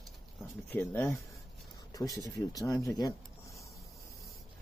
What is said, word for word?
That's my kin there. Twist it a few times again.